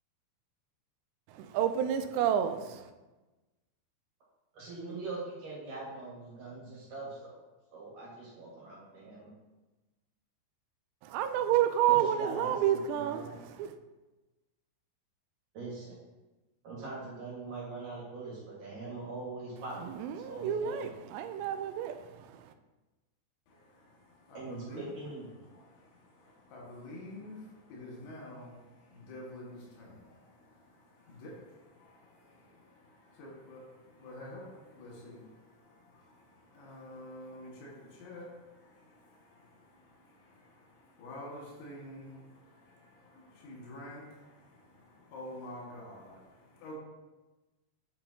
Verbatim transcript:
Openness goals. See, New York, you can't got no guns and stuff, so so I just walk around with the hammer. I know who to call when the zombies come. Listen, sometimes the gun you might run out of bullets, but the hammer always pop. Mm, you right. I ain't mad with it. And it's quick and easy. I believe it is now Devlin's turn. De- so, but, but let's see. Uh, let me check the chat. Wildest thing she drank. Oh my God. Okay.